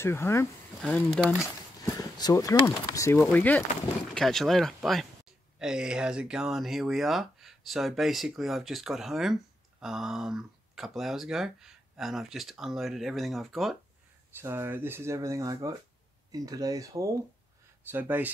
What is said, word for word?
to home and um, sort through them, see what we get. Catch you later, bye. Hey, how's it going? Here we are. So basically I've just got home um, a couple hours ago and I've just unloaded everything I've got. So this is everything I got in today's haul. So basically